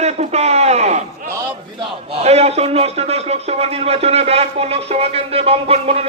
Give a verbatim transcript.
এই আসন্ন অষ্টাদশ লোকসভা নির্বাচনে ব্যারাকপুর লোকসভা কেন্দ্রে বামফ্রন্ট